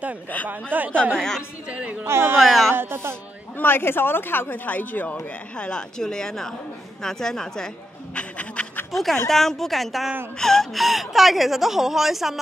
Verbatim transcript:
對唔對班？對對咪啊？師姐嚟㗎咯，係咪啊？得得。唔係，其實我都靠佢睇住我嘅，係啦 ，Juliana， 娜姐娜姐，不敢當不敢當，但係其實都好開心啦。